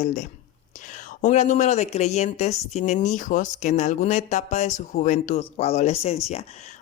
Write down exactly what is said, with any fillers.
Un gran número de creyentes tienen hijos que en alguna etapa de su juventud o adolescencia